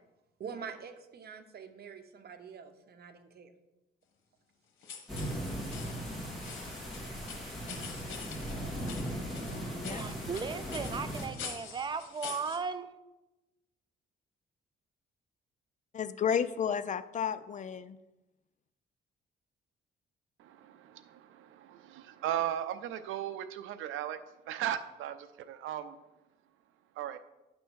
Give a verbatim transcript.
When my ex-fiance married somebody else and I didn't care. Listen, I can amen that one. As grateful as I thought when. Uh, I'm gonna go with two hundred, Alex. Nah, just kidding. Um, all right.